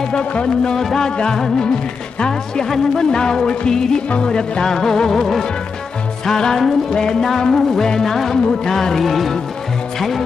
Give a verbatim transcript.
더 건너다간 다시 한번 나올 길이 어렵다호. 사랑은 외나무 외나무 다리